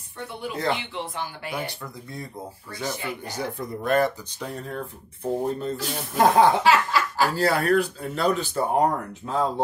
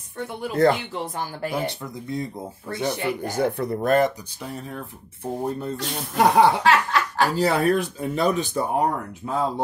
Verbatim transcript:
for the little yeah. bugles on the bed. Thanks for the bugle. Appreciate is that, for, that. Is that for the rat that's staying here for, before we move in? And yeah, here's and notice the orange. My